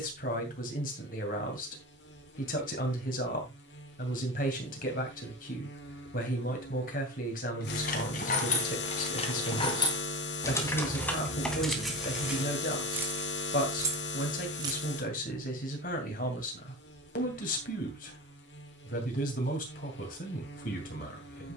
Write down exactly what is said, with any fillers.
His pride was instantly aroused. He tucked it under his arm and was impatient to get back to the cube, where he might more carefully examine his find with the tips of his fingers. That it is a powerful poison, there can be no doubt, but when taken in small doses, it is apparently harmless now. I would dispute that it is the most proper thing for you to marry him.